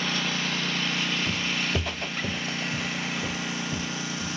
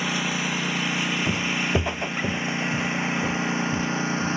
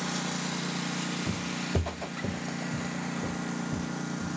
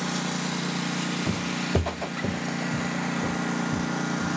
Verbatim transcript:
(no speech)